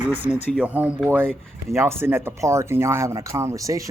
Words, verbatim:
listening to your homeboy and y'all sitting at the park and y'all having a conversation.